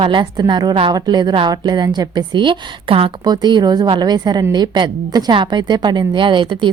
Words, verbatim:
వలేస్తున్నారు, రావట్లేదు రావట్లేదు అని చెప్పేసి. కాకపోతే ఈరోజు వల వేశారండి, పెద్ద చేప అయితే పడింది. అదైతే